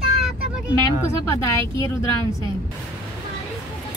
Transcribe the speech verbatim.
Ma'am को सब पता है कि ये रुद्रांश है।